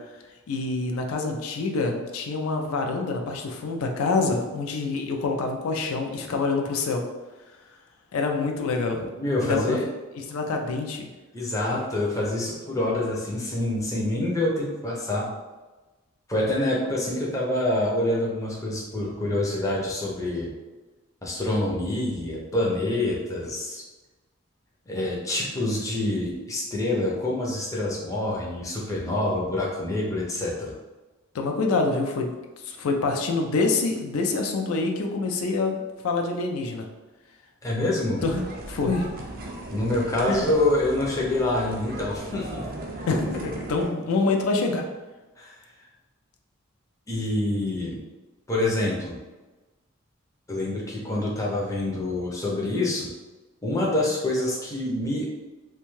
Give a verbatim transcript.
E na casa antiga tinha uma varanda na parte do fundo da casa onde eu colocava um colchão e ficava olhando pro céu. Era muito legal. Meu, Então, fazer. estrela cadente. Exato, eu fazia isso por horas assim, sem, sem nem ver o tempo passar. Foi até na época assim que eu tava olhando algumas coisas por curiosidade sobre astronomia, planetas, é, tipos de estrela, como as estrelas morrem, supernova, buraco negro, etcétera. Toma cuidado, viu? Foi, foi partindo desse, desse assunto aí que eu comecei a falar de alienígena. É mesmo? Foi. No meu caso, eu não cheguei lá ainda, então. Então, um momento vai chegar. E, por exemplo, eu lembro que quando eu estava vendo sobre isso, uma das coisas que me